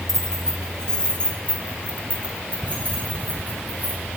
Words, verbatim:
(no speech)